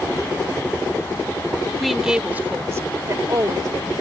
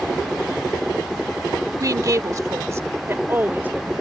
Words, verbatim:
Green Gables Court, had always been